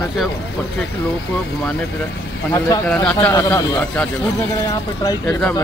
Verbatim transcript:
बच्चे के लोग को घुमाने फिर अच्छा अच्छा अच्छा अच्छा जगह यहाँ पे ट्राई एकदम